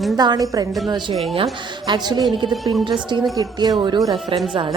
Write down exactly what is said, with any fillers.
എന്താണ് ഈ പ്രിൻ്റ് എന്ന് വെച്ച് കഴിഞ്ഞാൽ ആക്ച്വലി എനിക്കിത് പിൻട്രസ്റ്റിൽ നിന്ന് കിട്ടിയ ഒരു റെഫറൻസ് ആണ്.